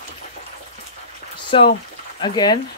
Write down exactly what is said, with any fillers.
So, again,